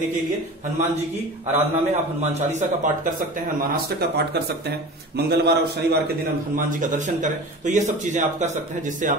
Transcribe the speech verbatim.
के लिए हनुमान जी की आराधना में आप हनुमान चालीसा का पाठ कर सकते हैं, हनुमानाष्टक का पाठ कर सकते हैं। मंगलवार और शनिवार के दिन आप हनुमान जी का दर्शन करें, तो ये सब चीजें आप कर सकते हैं जिससे आप